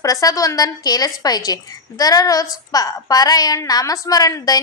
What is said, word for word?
प्रसाद वंदन केलेच पाहिजे. दररोज पा पारायण नामस्मरण दैन